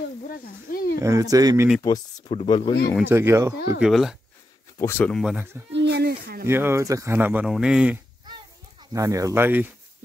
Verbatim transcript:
अनि चाहिँ mini post football पनि हुन्छ क्या हो कोही कोही बेला पोस्टहरू पनि बनाएको छ। यो चाहिँ खाना बनाउने नानीहरूलाई